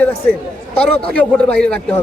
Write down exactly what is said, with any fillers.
তারও তাকেও ভোটের বাইরে রাখতে হবে।